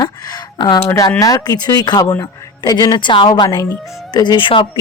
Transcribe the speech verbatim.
রান্নার কিছুই খাবো না, তাই জন্য চাও বানাইনি। তো যে সব